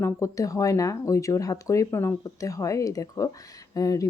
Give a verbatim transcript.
প্রণাম করতে হয় না, ওই জোর হাত করেই প্রণাম করতে হয়। এই দেখো